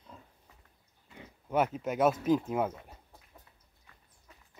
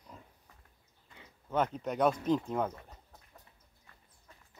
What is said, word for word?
Vou aqui pegar os pintinhos agora.